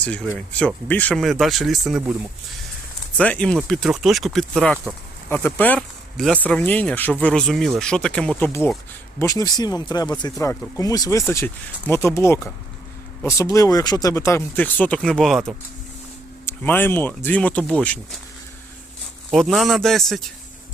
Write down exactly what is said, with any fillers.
тисяч гривень. Все, більше ми далі лізти не будемо. Це іменно під трьохточку, під трактор. А тепер для сравнення, щоб ви розуміли, що таке мотоблок. Бо ж не всім вам треба цей трактор. Комусь вистачить мотоблока. Особливо, якщо тебе там тих соток небагато. Маємо дві мотоблочні. Одна на десять